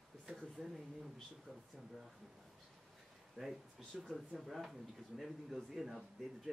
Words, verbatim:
Right? It's b'shuv chaletzion barachmin because when everything goes in, now the day the